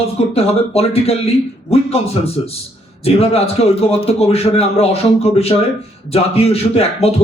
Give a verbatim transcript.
করতে হবে politically with consensus. যেভাবে আজকে ঐকমত্য কমিশনে আমরা অসংখ্য বিষয়ে জাতীয় ইস্যুতে একমত